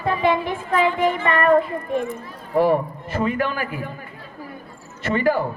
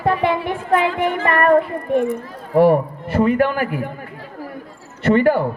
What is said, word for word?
একটা ব্যান্ডেজ করে দেই বা ওষুধ দিয়ে দিই। ও সুই দাও নাকি? সুই দাও?